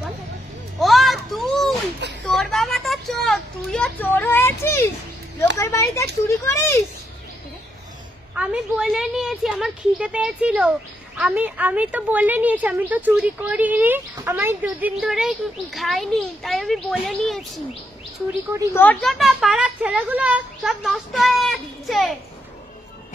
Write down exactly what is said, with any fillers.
ও তুই, তোর বাবা তো চোর, তুইও চোর হয়েছিস? লোকের বাড়িতে চুরি করিস? আমি বলে নিয়েছি আমার খিদে পেয়েছিল, আমি আমি তো বলে নিয়েছি আমি তো চুরি করিনি, আমি দুদিন ধরে খাইনি তাই আমি বলে নিয়েছি চুরি করি। তোর জন্য পাড়ার ছেলেগুলো সব নষ্ট হয়ে যাচ্ছে।